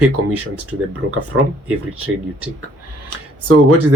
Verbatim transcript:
pay commissions to the broker from every trade you take. So what is the